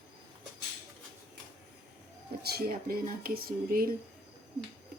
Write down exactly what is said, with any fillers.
પછી આપણે નાખીશું રીલ.